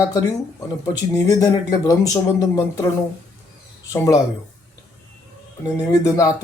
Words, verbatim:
કર્યું અને પછી નિવેદન એટલે બ્રહ્મ સંબંધ મંત્રનો સંભળાવ્યો અને નિવેદન